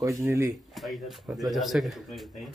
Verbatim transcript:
originally मतलब जब से